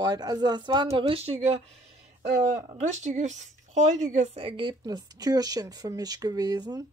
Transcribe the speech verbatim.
Also das war eine richtige, äh, richtiges, freudiges Ergebnis, Türchen für mich gewesen.